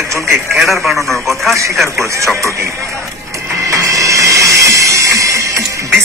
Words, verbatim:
একজনকে ক্যাডার বানানোর কথা স্বীকার করেছে চক্রটি।